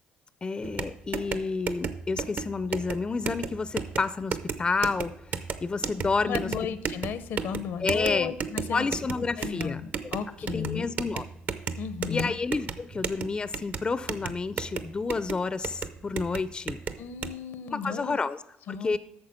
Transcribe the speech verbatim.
Eh, e eu esqueci o nome do exame, um exame que você passa no hospital e você dorme Uma no hospi noite, né, você dorme uma É, noite, mas você não polissonografia, aqui tem o Ok. mesmo nome. E Uhum. aí ele viu que eu dormia, assim, profundamente duas horas por noite, Hum, uma coisa horrorosa, nossa, porque